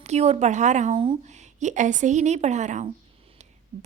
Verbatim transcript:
की ओर बढ़ा रहा हूँ, ये ऐसे ही नहीं बढ़ा रहा हूँ,